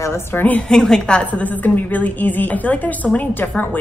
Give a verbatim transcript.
stylist or anything like that, so this is gonna be really easy. I feel like there's so many different ways